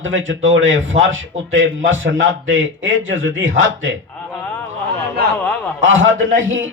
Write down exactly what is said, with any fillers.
ਵਿੱਚ ਤੋੜੇ ਫਰਸ਼ ਉਤੇ ਮਸਨਦ ਦੇ ਇਜਜ਼ ਦੀ ਹੱਦ ਅहद नहीं